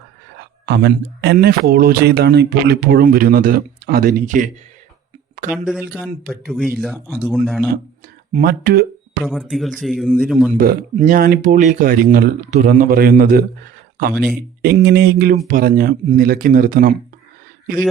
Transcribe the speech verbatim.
അവൻ എന്നെ ഫോളോ ചെയ്താണ് ഇപ്പോൾ ഇപ്പോഴും വരുന്നത്. അതെനിക്ക് കണ്ടു നിൽക്കാൻ പറ്റുകയില്ല. അതുകൊണ്ടാണ് മറ്റു പ്രവർത്തികൾ ചെയ്യുന്നതിന് മുൻപ് ഞാനിപ്പോൾ ഈ കാര്യങ്ങൾ തുറന്നു പറയുന്നത്. അവനെ എങ്ങനെയെങ്കിലും പറഞ്ഞ് നിലക്കി നിർത്തണം. ഇത്